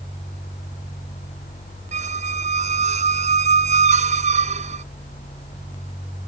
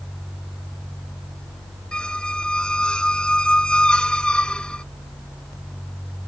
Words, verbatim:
(no speech)